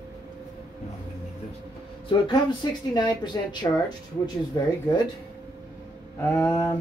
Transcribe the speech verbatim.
I'm going to need those. So it comes sixty-nine percent charged, which is very good. Um,